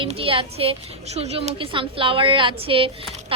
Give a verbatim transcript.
green tea আছে, সূর্যমুখী sunflower আছে,